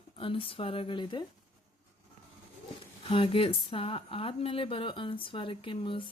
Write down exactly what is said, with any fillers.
ಅನುಸ್ವಾರಗಳಿದೆ. ಹಾಗೆ ಸಾ ಆದಮೇಲೆ ಬರೋ ಅನುಸ್ವಾರಕ್ಕೆ ಮ